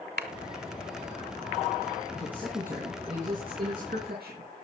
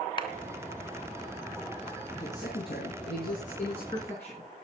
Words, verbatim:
Its secretary exists in its perfection.